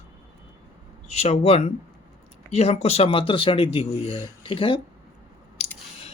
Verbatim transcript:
चौवन ये हमको समांतर श्रेणी दी हुई है, ठीक है।